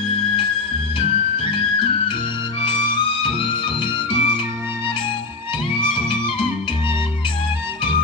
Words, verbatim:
(no speech)